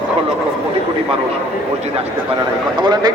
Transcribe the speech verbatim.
লক্ষ লক্ষ কোটি কোটি মানুষ মসজিদে আসতে পারে না, কথা বলেন।